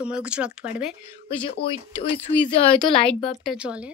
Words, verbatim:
তোমরাও কিছু রাখতে পারবে। ওই যে ওই ওই সুইচে হয়তো লাইট বাল্বটা জ্বলে।